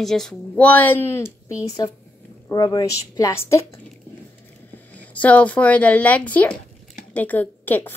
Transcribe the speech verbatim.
just one piece of rubberish plastic. So for the legs here, they could kick